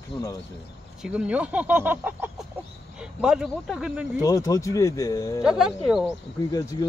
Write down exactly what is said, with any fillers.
더 나갔어요. 지금요? 어. 말을 못하겠는지. 더, 더 줄여야 돼. 잘랐어요. 그러니까 지금